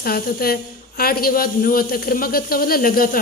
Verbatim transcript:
सात आता है। आठ के बाद नौ आता है। क्रमागत का मतलब लगातार।